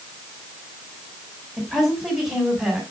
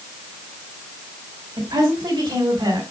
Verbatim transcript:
It presently became apparent